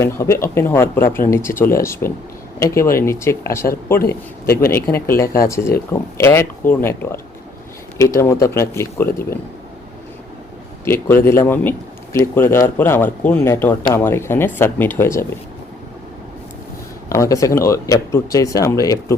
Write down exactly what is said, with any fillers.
Open হবে। Open হওয়ার পর আপনারা নিচে চলে আসবেন। একেবারে নিচে আসার পরে দেখবেন এখানে একটা লেখা আছে যেরকম অ্যাড কোর নেটওয়ার্ক, এটার মধ্যে আপনারা ক্লিক করে দিবেন। ক্লিক করে দিলাম আমি। ক্লিক করে দেওয়ার পরে আমার কোর নেটওয়ার্কটা আমার এখানে সাবমিট হয়ে যাবে। আমার কাছে এখানে অ্যাপ টু চাইছে, আমরা অ্যাপ টু